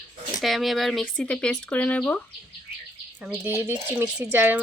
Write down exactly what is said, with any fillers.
এটাই আমি এবার মিক্সিতে পেস্ট করে নেব। আমি দিয়ে দিচ্ছি মিক্সির জারের